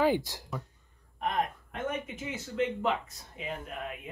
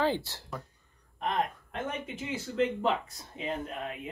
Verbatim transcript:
Right. Uh, I like to chase the big bucks, and uh, you